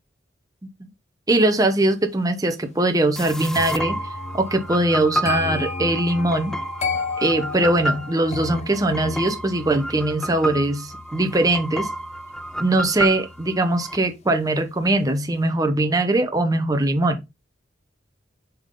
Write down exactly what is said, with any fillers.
Y los ácidos que tú me decías que podría usar vinagre o que podría usar eh, limón. Eh, pero bueno, los dos aunque son ácidos, pues igual tienen sabores diferentes. No sé, digamos que cuál me recomiendas, si mejor vinagre o mejor limón.